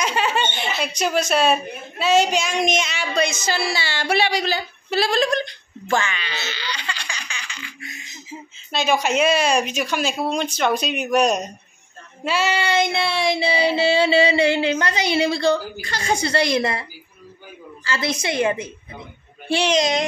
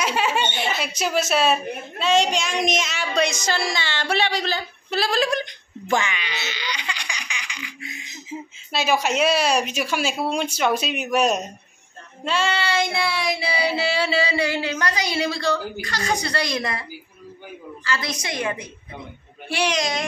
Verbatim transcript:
एकसौ बोसोर नै बे आंनि आबै सन्ना बुला आबै बुला बुला बुला बुला बा नायदावखायो भिडिअ खालामनायखौबो मिथिबावसै बेबो नै नै नै नै नै नै नै मा जायो नों बेखौ खाखासो जायोना आदैसो जायो आदै हे